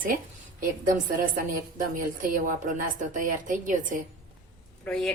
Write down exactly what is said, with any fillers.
છે એકદમ સરસ અને એકદમ હેલ્થી એવો આપણો નાસ્તો તૈયાર થઈ ગયો છે. આપણો